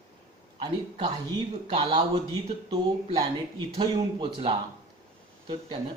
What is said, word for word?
आणि काही कालावधीत तो प्लॅनेट इथं येऊन पोचला तर त्यानं